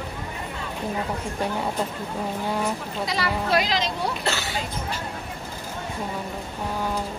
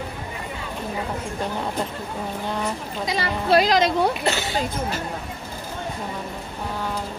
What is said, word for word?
Pinakasitanya atas videonya supportnya. Jangan lupa